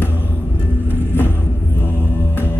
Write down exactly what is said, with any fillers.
(no speech)